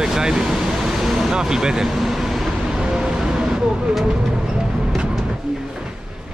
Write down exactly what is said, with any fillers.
Excited? Now I feel better.